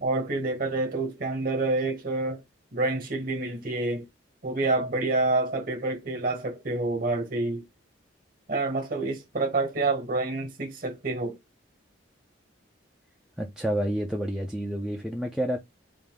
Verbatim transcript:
और फिर देखा जाए तो उसके अंदर एक ड्राइंग शीट भी मिलती है, वो भी आप बढ़िया सा पेपर के ला सकते हो बाहर से ही। यार मतलब इस प्रकार से आप ड्राइंग सीख सकते हो। अच्छा भाई, ये तो बढ़िया चीज़ हो गई। फिर मैं कह रहा